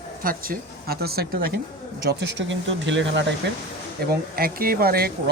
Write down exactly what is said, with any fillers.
থাকছে। হাতার সাইডটা দেখেন যথেষ্ট কিন্তু ঢিলে ঢালা টাইপের এবং একেবারে